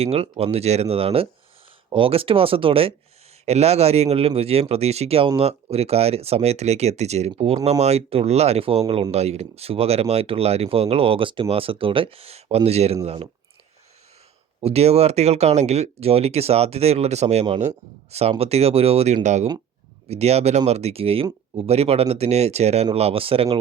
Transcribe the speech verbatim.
വന്നു ചേരുന്നതാണ്. ഓഗസ്റ്റ് മാസത്തോടെ എല്ലാ കാര്യങ്ങളിലും വിജയം പ്രതീക്ഷിക്കാവുന്ന ഒരു കാര്യ സമയത്തിലേക്ക് എത്തിച്ചേരും. പൂർണ്ണമായിട്ടുള്ള അനുഭവങ്ങൾ ഉണ്ടായി വരും. ശുഭകരമായിട്ടുള്ള അനുഭവങ്ങൾ ഓഗസ്റ്റ് മാസത്തോടെ വന്നു ചേരുന്നതാണ്. ഉദ്യോഗാർത്ഥികൾക്കാണെങ്കിൽ ജോലിക്ക് സാധ്യതയുള്ളൊരു സമയമാണ്. സാമ്പത്തിക പുരോഗതി ഉണ്ടാകും. വിദ്യാബലം വർദ്ധിക്കുകയും ഉപരിപഠനത്തിന് ചേരാനുള്ള അവസരങ്ങൾ